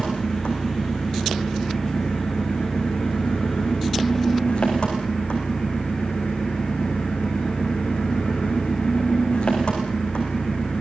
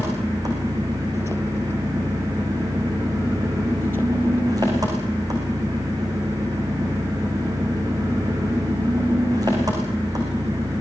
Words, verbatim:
(no speech)